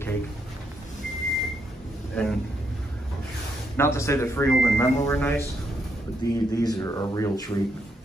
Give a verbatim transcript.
cake. And not to say that Freehold and Menlo are nice, but these, these are a real treat.